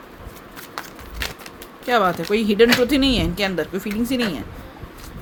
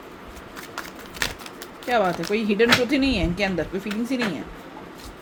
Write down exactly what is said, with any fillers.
क्या बात है, कोई हिडन ट्रूथ ही नहीं है इनके अंदर, कोई फीलिंग्स ही नहीं है।